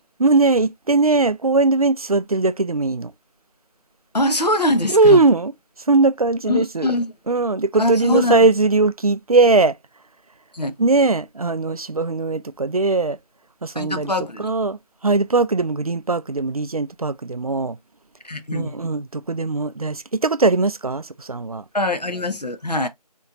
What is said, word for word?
もうね、行ってね、公園のベンチ座ってるだけでもいいの。あ、そうなんですか。うん。そんな感じです。うん。うん。で、小あ、鳥のそうなんさえずりを聞いて、ね。ねえ、あの、芝生の上とかで遊ハイドんだりとパークです。か、ハイドパークでもグリーンパークでもリージェントパークでも、もう、うん、どこでも大好き。行ったことありますか、そこさんは？あ、あります。はい。